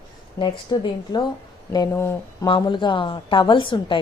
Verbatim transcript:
next దీంట్లో నేను మామూలుగా టవల్స్ ఉంటాయి